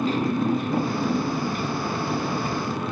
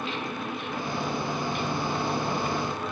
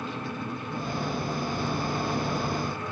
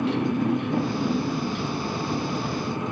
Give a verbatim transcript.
(no speech)